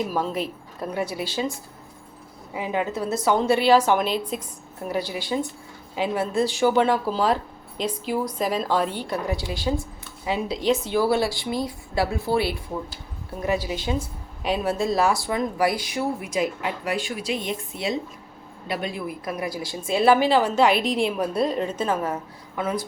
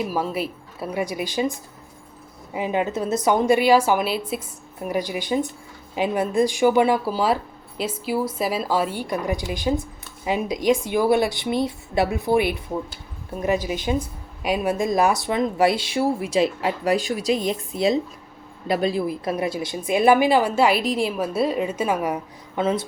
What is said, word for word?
Mangai, congratulations. And அடுத்து வந்து Soundarya seven eight six, congratulations. And வந்து Shobana Kumar எஸ்கியூ seven RE, congratulations. And S Yogalakshmi double four eight four, congratulations. And வந்து last one Vaishu Vijay at Vaishu Vijay XL WE, congratulations. எல்லாமே நான் வந்து ID name வந்து எடுத்து நாங்கள் அனௌன்ஸ்